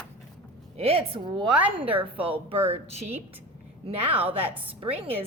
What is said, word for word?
"It's wonderful," Bird cheeped. "Now that spring is